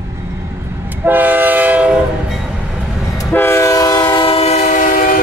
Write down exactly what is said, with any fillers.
(no speech)